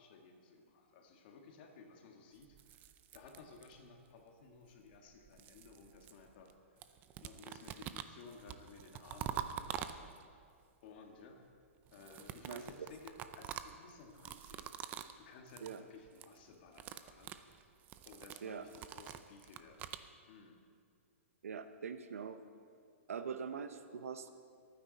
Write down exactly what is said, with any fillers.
Ergebnisse gebracht. Also ich war wirklich happy, was man so sieht. Da hat man sogar schon nach ein paar Wochen nur schon die ersten kleinen Änderungen, dass man einfach noch ein bisschen Definition hat mit den Armen. Und ja, äh, ich weiß nicht, ich denke, das ist ein bisschen kompliziert. Du kannst ja, ja. wirklich Masse ballern. Und das ja. ist eine große Fiete werden. Hm. Ja, denke ich mir auch. Aber da meinst du, du hast